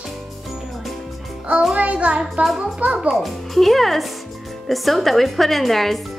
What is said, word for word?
Oh my god, bubble bubble. Yes, the soap that we put in there is